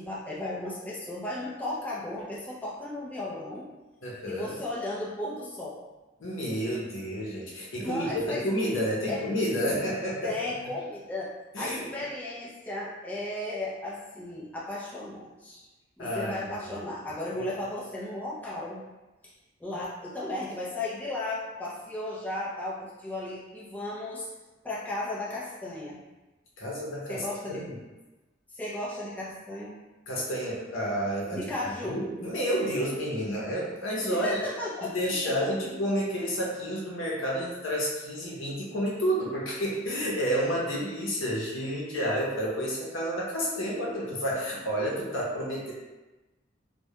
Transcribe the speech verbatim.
Va eh, vai umas pessoas, vai um tocador, uma pessoa tocando um violão e você Aham. olhando o pôr do sol. Meu Deus, gente. E Não, comida, essa tem ex comida, né? Tem é comida, né? tem comida. A experiência é, assim, apaixonante. Você vai Ai, apaixonar. Agora eu vou levar você num local. Lá também, a gente vai sair de lá, passeou já, tal, curtiu ali e vamos para Casa da Castanha. Casa da Você gosta de, Castanha. você gosta de castanha? Castanha, a, a De de caju? caju? Meu Deus, menina. É, mas olha, se deixar a gente come aqueles saquinhos do mercado, a gente traz quinze, vinte e come tudo, porque é uma delícia, gente. Ah, eu quero conhecer a casa da castanha. Quando tu vai. Olha, tu tá prometendo.